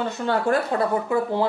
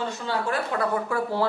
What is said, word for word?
পড়াশোনা করে ফটাফট করে প্রমাণ